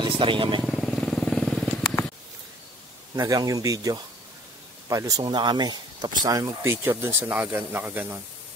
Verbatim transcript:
Alis na rin kami. Nagang yung video. Palusong na kami. Tapos namin mag-picture dun sa nakagan nakaganon.